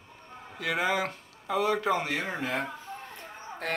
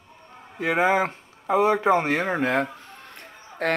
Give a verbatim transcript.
You know, I looked on the internet,